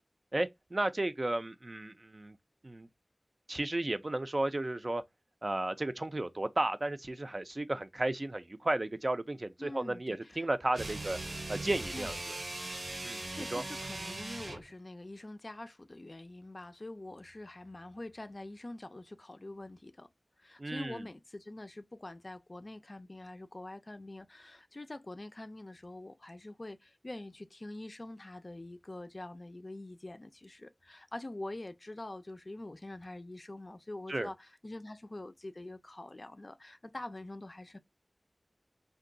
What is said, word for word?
哎，那这个，嗯嗯嗯，其实也不能说就是说，呃，这个冲突有多大，但是其实很是一个很开心、很愉快的一个交流，并且最后呢，嗯，你也是听了他的这个，呃，建议这样子。嗯，你说。确实是可能因为我是那个医生家属的原因吧，所以我是还蛮会站在医生角度去考虑问题的。所以我嗯。每次真的是不管在国内看病还是国外看病，其实在国内看病的时候，我还是会愿意去听医生他的一个这样的一个意见的，其实。而且我也知道，就是因为我先生他是医生嘛，所以我会知道是。医生他是会有自己的一个考量的，那大部分医生都还是